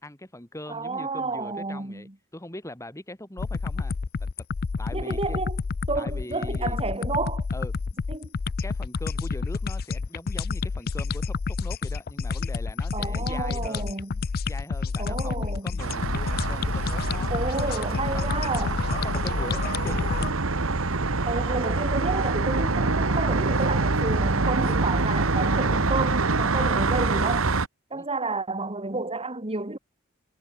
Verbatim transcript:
ăn cái phần cơm giống như cơm dừa phía trong vậy. Tôi không biết là bà biết cái thốt nốt hay không ha. Tại biết, vì biết, biết. Tôi tại vì rất thích ăn chè thốt nốt. Ừ. Cái phần cơm của dừa nước nó sẽ giống giống như cái phần cơm của thốt, thốt nốt vậy đó, nhưng mà vấn đề là nó sẽ oh. dai hơn, dai hơn và oh. nó không có mùi như phần cơm của thốt nốt. Ồ, hay quá. Nó có một cái bữa đặc trưng. Ờ, lần đầu tiên tôi biết là tôi biết không không phải biết là không biết bảo là có chuyện cơm, cơm ở đây gì đó. Đâm ra là mọi người mới bổ ra ăn nhiều thứ.